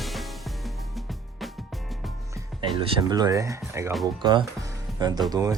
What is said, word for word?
အဲ့လိုရှင်းပြလို့ရတယ်အဲ့ကဘုကတော့တော့